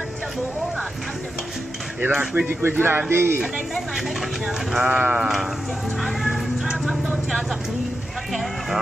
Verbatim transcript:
Vậy là Crazy Crazy làm đi. À.